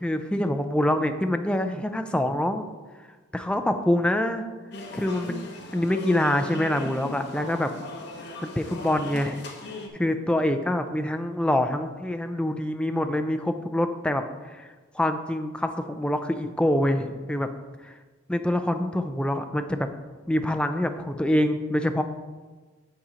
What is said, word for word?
คือพี่จะบอกว่าบูลล็อกเนี่ยที่มันแยกก็แค่ภาคสองเนาะแต่เขาก็ปรับปรุงนะคือมันเป็นอันนี้ไม่กีฬาใช่ไหมล่ะบูลล็อกอะแล้วก็แบบมันเตะฟุตบอลไงคือตัวเอกก็แบบมีทั้งหล่อทั้งเท่ทั้งดูดีมีหมดเลยมีครบทุกรสแต่แบบความจริงความสุดของบูลล็อกคืออีโก้เว้ยคือแบบในตัวละครทุกตัวของบูลล็อกอะมันจะแบบมีพลังที่แบบของตัวเองโดยเฉพาะ